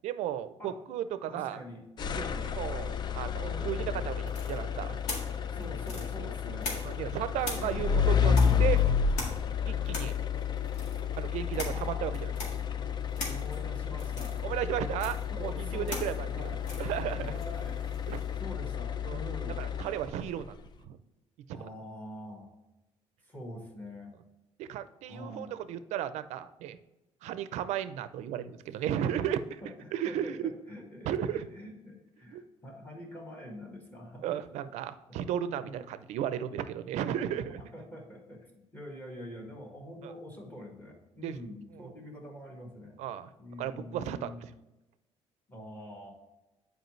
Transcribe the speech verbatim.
でも、悟空とかが、確かに。結構、あの、通じなかったわけじゃなかった。そうそうそうですね。で、サタンが言うことによって、一気に、あの、元気玉が溜まったわけじゃないですか。思い出しました。もうにじゅうねんくらい前。そうでした。だから彼はヒーローなんです。一番。そうですね。で、かっていうふうなこと言ったら、なんかね、歯に構えんなと言われるんですけどね。歯に構えんなですか。なんか、気取るなみたいな感じで言われるんですけどね。いやいやいやいや、でも、本当おっしゃる通りですね。で、そういう見方もありますね。ああ、だから僕はサタンですよ。ああ。